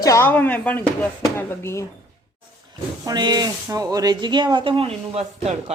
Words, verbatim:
ਚਾਹ ਵਾ ਮੈਂ ਬਣ ਗਈ ਬਸ ਮੈਂ ਲੱਗੀ ਹਾਂ ਹੁਣ ਇਹ ਰਿੱਝ ਗਿਆ ਵਾ ਤੇ ਹੁਣ ਇਹਨੂੰ ਬਸ ਤੜਕਾ